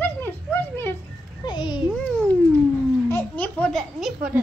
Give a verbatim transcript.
Возьмешь, возьмешь. Mm. Nicht vor der, nicht vor der.